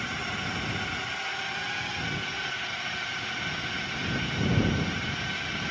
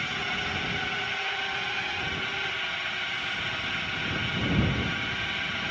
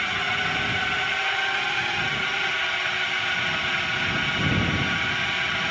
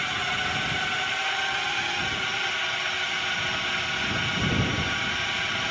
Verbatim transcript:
(no speech)